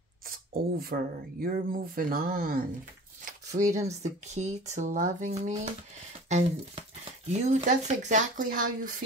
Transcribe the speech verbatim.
It's over. You're moving on. Freedom's the key to loving me. And you, that's exactly how you feel.